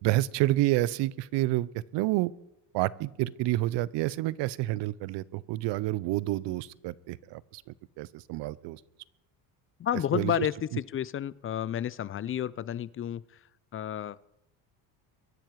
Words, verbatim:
बहस छिड़ गई ऐसी कि फिर कहते हैं ना वो पार्टी किरकिरी हो जाती है, ऐसे में कैसे हैंडल कर लेते हो? जो अगर वो दो दोस्त करते हैं आपस में तो कैसे सँभालते हो उस चीज़ को? हाँ, ऐसी बहुत वाली बार जो ऐसी सिचुएशन सिचुएशन अ, मैंने सँभाली और पता नहीं क्यों अ